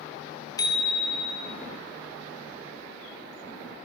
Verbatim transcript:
(no speech)